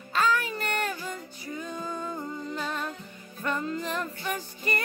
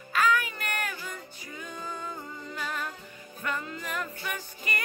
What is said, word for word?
I never drew love from the first kiss.